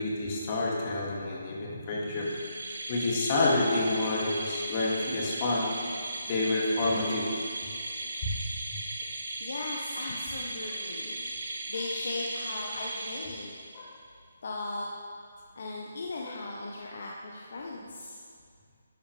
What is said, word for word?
with his storytelling and even friendship, which is Saturday mornings weren't just fun, they were formative. Yes, absolutely. They shape how I play, thought, and even how I interact with friends.